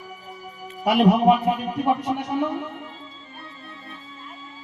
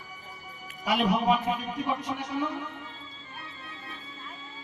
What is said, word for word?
তাহলে ভগবান দেখতে পাচ্ছ না কেন?